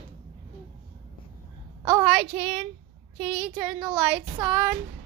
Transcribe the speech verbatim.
Oh, hi, Chan. Can you turn the lights on?